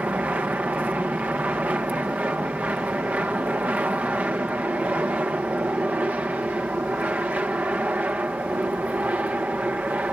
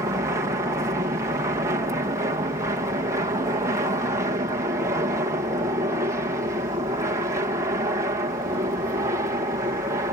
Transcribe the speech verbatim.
(no speech)